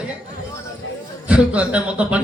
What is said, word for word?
Tuh, tuh, mata